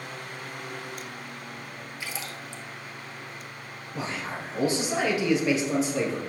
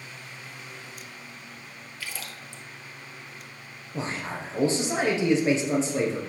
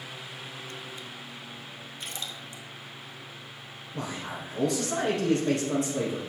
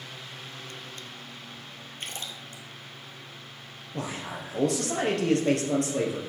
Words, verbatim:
Why, our whole society is based on slavery.